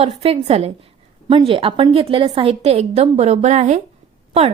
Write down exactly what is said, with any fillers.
Perfect झालंय. म्हणजे आपण घेतलेलं साहित्य एकदम बरोबर आहे, पण